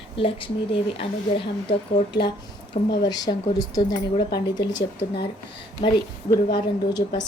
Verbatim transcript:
లక్ష్మీదేవి అనుగ్రహంతో కోట్ల కుంభవర్షం కురుస్తుందని కూడా పండితులు చెప్తున్నారు. మరి గురువారం రోజు పసుపు